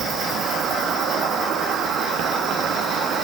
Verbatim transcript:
(no speech)